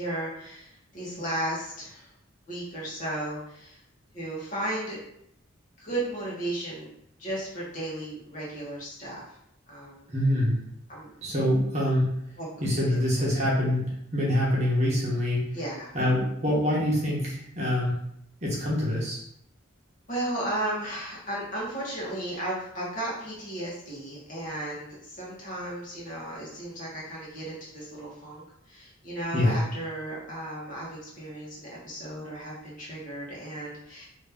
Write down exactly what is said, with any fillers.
here these last week or so to find good motivation just for daily regular stuff. Um, Mhm. I'm So, um, all you said that this confused. has happened been happening recently. Yeah. Uh, wh why do you think, um, it's come to this? Well, um, un unfortunately, I've I've got P T S D, and sometimes, you know, it seems like I kind of get into this little funk, you know, Yeah. after um, I've experienced an episode or have been triggered, and